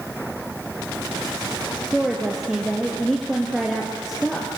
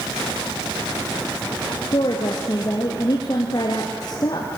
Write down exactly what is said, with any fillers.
Doors left came down and each one tried out stuff.